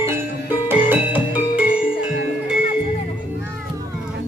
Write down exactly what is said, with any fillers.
(no speech)